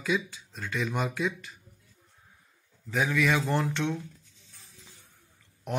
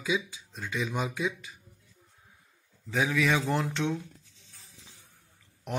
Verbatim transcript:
market, retail market. Then we have gone to